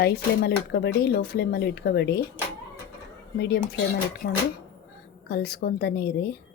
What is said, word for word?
High ಫ್ಲೇಮಲ್ಲಿ ಇಟ್ಕೋಬೇಡಿ, low ಫ್ಲೇಮಲ್ಲಿ ಇಟ್ಕೋಬೇಡಿ, medium ಫ್ಲೇಮಲ್ಲಿ ಇಟ್ಕೊಂಡು ಕಲಿಸ್ಕೊತಾನೆ ಇರಿ.